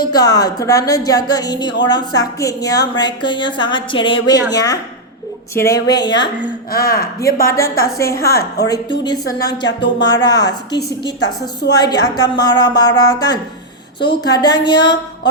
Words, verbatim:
Kerana jaga ini orang sakitnya, merekanya sangat cerewetnya. Cerewetnya. Ha, dia badan tak sihat. Oleh itu dia senang jatuh marah. Sikit-sikit tak sesuai dia akan marah-marah kan. So kadangnya